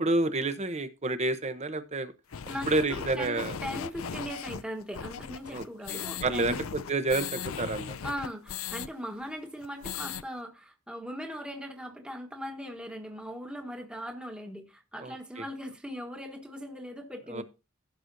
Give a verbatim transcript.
ఇప్పుడు రిలీజ్ అయ్యి కొన్ని డేస్ అయిందా? లేకపోతే ఇప్పుడే నాకు రిలీజ్ అయిన టెన్ టెన్ ఫిఫ్టీన్ డేస్ అయితా అంతే. అంతకు మించి ఎక్కువ ఓకే. కాదు. పర్లేదు. అంటే కొద్దిగా జనం తగ్గుతారంటారు. ఆ! అంటే 'మహానటి' సినిమా అంటే కాస్త ఆహ్, వుమెన్ ఓరియెంటెడ్ కాబట్టి అంతమంది ఏమి లేరండి. మా ఊర్లో మరి దారుణం లెండి. అట్లాంటి ఓకే. సినిమాలకి అసలు ఎవరు ఎళ్లి చూసింది లేదు, పెట్టింది ఓహ్!